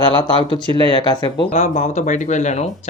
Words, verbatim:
అలా తాగుతూ చిల్ అయ్యాక కాసేపు అలా బావతో బయటికి వెళ్ళాను.